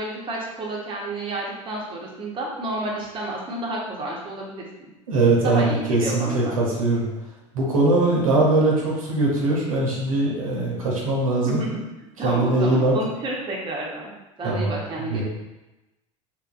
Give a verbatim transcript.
Birkaç kola kendini yaydıktan sonrasında normal işten aslında daha kazançlı olabilirsin. Evet Daha abi, iyi geliyor kesinlikle bana da. katılıyorum. Bu konu daha böyle çok su götürüyor. Ben şimdi e, kaçmam Hı lazım. hı. Tamam o Kendine iyi zaman bak. konuşuruz tekrardan. Sen de iyi bak Tamam. kendine. Gör-